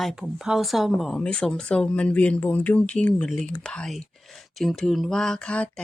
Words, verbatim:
ายผมเผาเศร้าหมองไม่สมทรงมันเวียนวงยุ่งยิ่งเหมือนลิงไพจึงทูลว่าข้าแต่